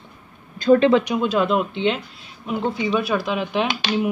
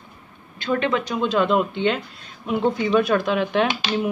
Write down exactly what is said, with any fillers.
छोटे बच्चों को ज़्यादा होती है, उनको फीवर चढ़ता रहता है,